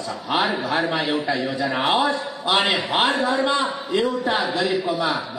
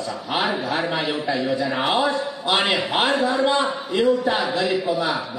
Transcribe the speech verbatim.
हर घरमा एउटा योजना आओस् अनि हर घरमा एउटा गरिबकोमा